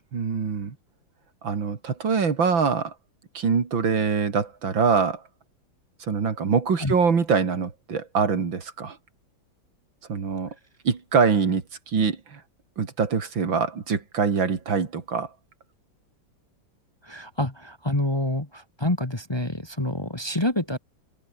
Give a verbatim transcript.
うーん。あの、例えば、筋トレだったら、そのなんか目はい。標みたいなのってあるんですか？その、いっかいにつき、腕立て伏せはじゅっかいやりたいとか。あ、あの、なんかですね、その調べた